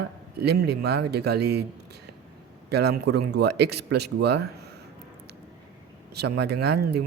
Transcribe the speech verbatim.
lim lima dikali dalam kurung dua x plus dua sama dengan lima